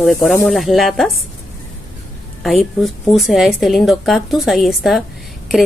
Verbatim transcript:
Decoramos las latas. Ahí puse a este lindo cactus, ahí está